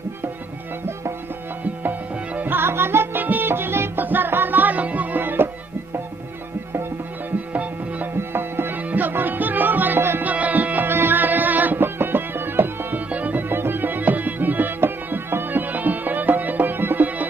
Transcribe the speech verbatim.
غلط دي جلې په سر حلال کو کبر کړو ورته کبر